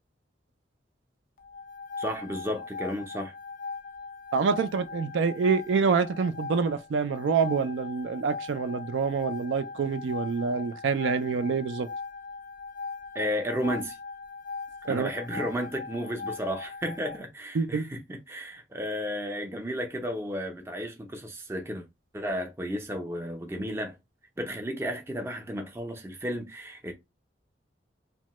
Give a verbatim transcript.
صح بالظبط كلامك صح. عامة انت بت... انت ايه ايه نوعيتك المفضلة من الافلام؟ الرعب ولا ال- الاكشن ولا الدراما ولا اللايت كوميدي ولا الخيال العلمي ولا ايه بالظبط؟ آه الرومانسي. انا الر- بحب الرومانتك موفيز بصراحة. آه جميلة كده وبتعيشنا قصص كده كويسة و- وجميلة. بتخليك يا اخي كده بعد ما تخلص الفيلم